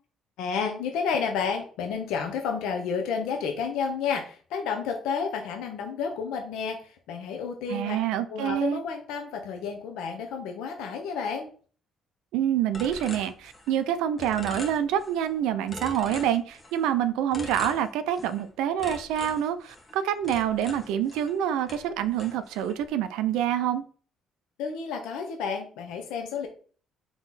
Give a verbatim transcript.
À, như thế này nè bạn, bạn nên chọn cái phong trào dựa trên giá trị cá nhân nha, tác động thực tế và khả năng đóng góp của mình nè. Bạn hãy ưu tiên hoạt À, động phù hợp với mối ok. quan tâm và thời gian của bạn để không bị quá tải nha bạn. Ừm, mình biết rồi nè. Nhiều cái phong trào nổi lên rất nhanh nhờ mạng xã hội á bạn, nhưng mà mình cũng không rõ là cái tác động thực tế nó ra sao nữa. Có cách nào để mà kiểm chứng, ơ, cái sức ảnh hưởng thật sự trước khi mà tham gia không? Đương nhiên là có chứ bạn, bạn hãy xem số liệu